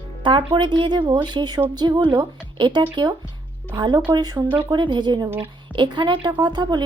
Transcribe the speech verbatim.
তারপরে দিয়ে দেব সেই সবজিগুলো, এটাকেও ভালো করে সুন্দর করে ভেজে নেব। এখানে একটা কথা বলি,